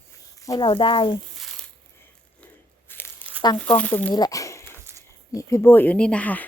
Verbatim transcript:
ให้เราได้ตั้งกล้องตรงนี้แหละนี่พี่โบอยู่นี่นะคะ